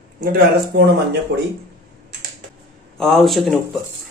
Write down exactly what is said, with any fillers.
എന്നിട്ട് അര സ്പൂൺ മഞ്ഞൾപ്പൊടി, ആവശ്യത്തിന് ഉപ്പ്.